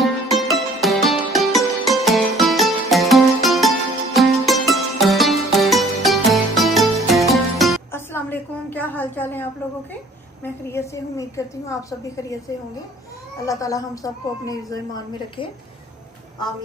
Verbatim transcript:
अस्सलाम वालेकुम, क्या हाल चाल है आप लोगों के। मैं खैरियत से हूँ, उम्मीद करती हूँ आप सब भी खैरियत से होंगे। अल्लाह ताला हम सबको अपने इज़्ज़ो ईमान में रखे, आमीन।